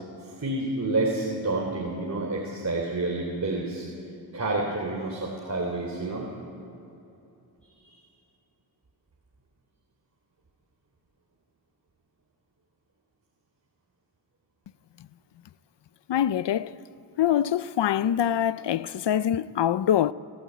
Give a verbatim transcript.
feel less daunting. You know, exercise really builds character in a subtle ways, you know. I get it. I also find that exercising outdoor